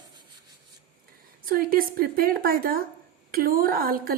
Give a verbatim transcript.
So it is prepared by the chloralkali